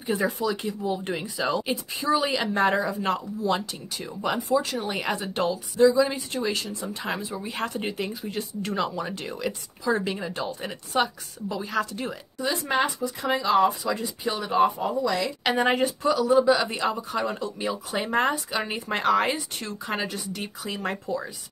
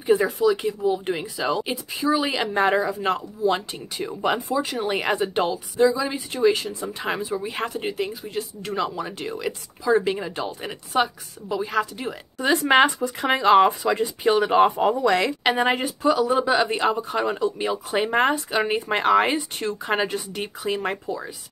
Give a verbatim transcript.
because they're fully capable of doing so. It's purely a matter of not wanting to. But unfortunately, as adults, there are going to be situations sometimes where we have to do things we just do not want to do. It's part of being an adult, and it sucks, but we have to do it. So this mask was coming off, so I just peeled it off all the way. And then I just put a little bit of the avocado and oatmeal clay mask underneath my eyes to kind of just deep clean my pores.